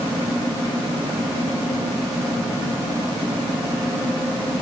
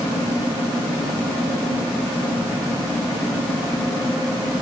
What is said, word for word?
(no speech)